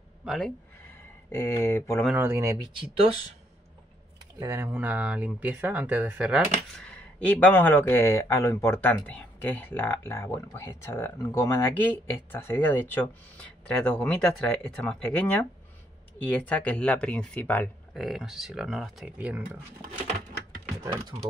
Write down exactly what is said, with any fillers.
¿vale? Eh, por lo menos no tiene bichitos. Le daremos una limpieza antes de cerrar. Y vamos a lo que a lo importante, que es la, la bueno, pues esta goma de aquí, esta sería, de hecho, trae dos gomitas, trae esta más pequeña y esta que es la principal. Eh, no sé si lo, no lo estáis viendo. Voy a traer esto un poco